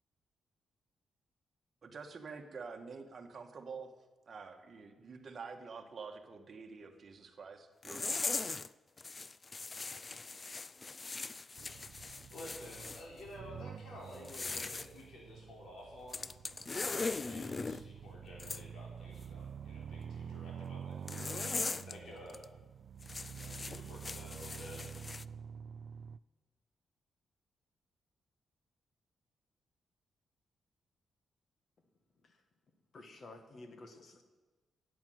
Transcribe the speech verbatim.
But just to make uh, Nate uncomfortable, uh, you, you deny the ontological deity of Jesus Christ. Listen, uh, you know, that kind of language that we could just hold off on. Speak more generally about things without, you know, being too direct about it. I think uh, we're working on that a little bit. Prashant, you need to go sit.